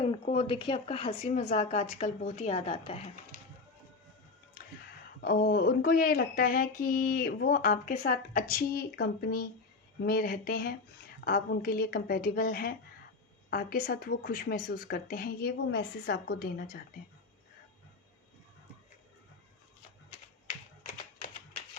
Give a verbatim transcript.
उनको देखिए आपका हंसी मजाक आजकल बहुत ही याद आता है और उनको ये लगता है कि वो आपके साथ अच्छी कंपनी में रहते हैं, आप उनके लिए कंपेटेबल हैं, आपके साथ वो खुश महसूस करते हैं। ये वो मैसेज आपको देना चाहते हैं।